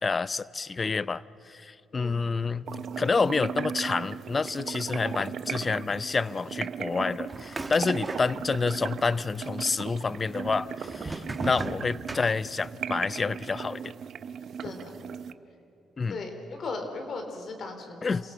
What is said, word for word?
呃，是几个月吧。嗯，可能我没有那么长，那时其实还蛮之前还蛮向往去国外的。但是你单真的从单纯从食物方面的话，那我会在想马来西亚会比较好一点。真的，嗯。对，如果如果只是单纯从食